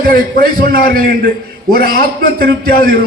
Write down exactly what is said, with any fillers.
குறை சொன்னார்கள் என்று ஒரு ஆத்ம திருப்தியாக